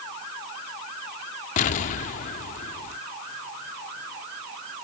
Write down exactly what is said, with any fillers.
(no speech)